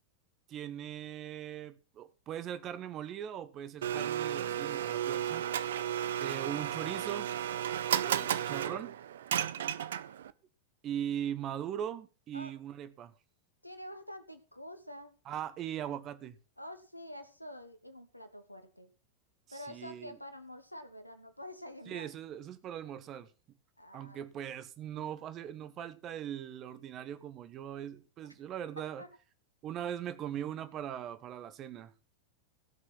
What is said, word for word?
tiene, puede ser carne molida o puede ser carne de un chorizo, chicharrón y maduro y una arepa. Tiene bastante cosas. Ah, y aguacate. Oh, sí, eso es un plato fuerte. Pero sí. Eso es bien para almorzar, ¿verdad? No puedes desayunar. Sí, eso, eso es para almorzar. Aunque pues no, no falta el ordinario como yo. Pues yo la verdad, una vez me comí una para, para la cena.